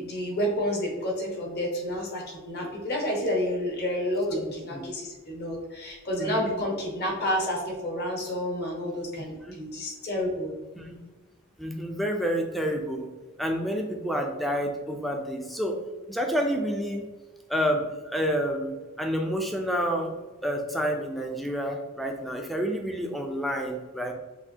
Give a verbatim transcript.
the weapons they've gotten from there to now start kidnapping people. That's why I see that there, there are a lot of kidnap Okay. cases in the north because they now become kidnappers asking for ransom and all those kind of things. It's terrible. Mhm, very, very terrible. And many people have died over this. So it's actually really um, um, an emotional uh, time in Nigeria right now. If you're really, really online, right,